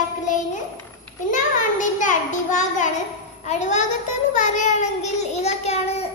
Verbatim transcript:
പിന്നെ വണ്ടിന്റെ അടിഭാഗമാണ്. അടിഭാഗത്തെന്ന് പറയുകയാണെങ്കിൽ ഇതൊക്കെയാണ്